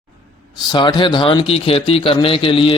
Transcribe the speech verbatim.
साठे धान की खेती करने के लिए